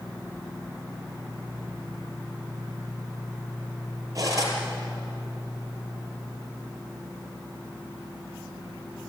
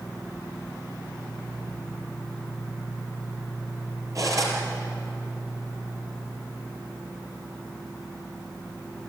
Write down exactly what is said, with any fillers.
(no speech)